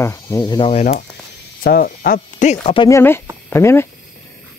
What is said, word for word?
นี่พี่น้องไงเนาะเซอร์เอาติ๊กเอาไปเมียนไหมไปเมียนไหม